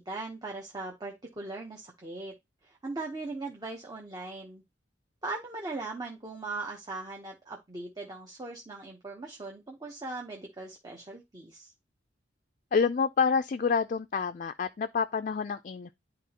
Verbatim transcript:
Dan para sa partikular na sakit. Ang dami ring advice online. Paano malalaman kung maaasahan at updated ang source ng impormasyon tungkol sa medical specialties? Alam mo, para siguradong tama at napapanahon ng info,